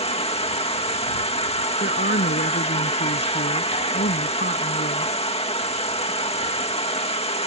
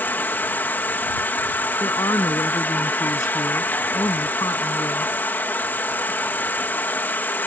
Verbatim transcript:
There are no evergreen trees here, only cottonwood.